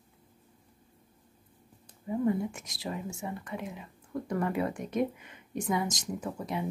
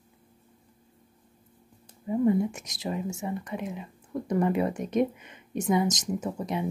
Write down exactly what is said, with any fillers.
va mana tikish joyimizni aniq qaranglar. Xuddi mobilyodagi izlanishni to'qigan